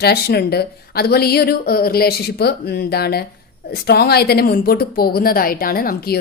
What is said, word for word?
Attraction ഉണ്ട്. അതുപോലെ ഈ ഒരു റിലേഷൻഷിപ്പ് എന്താണ് സ്ട്രോങ് ആയി തന്നെ മുൻപോട്ട് പോകുന്നതായിട്ടാണ് നമുക്ക് ഈ